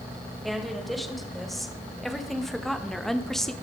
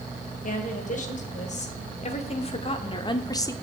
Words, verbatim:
And in addition to this, everything forgotten or unperceived